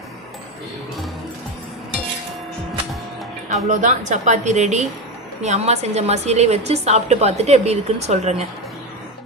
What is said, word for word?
அவ்வளோதான், சப்பாத்தி ரெடி. நீ அம்மா செஞ்ச மசியிலே வச்சு சாப்பிட்டு பார்த்துட்டு எப்படி இருக்குன்னு சொல்கிறேங்க.